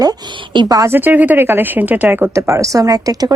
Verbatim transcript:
এই বাজেটের ভিতরে কালেকশনটা ট্রাই করতে পারো। সো আমরা একটা একটা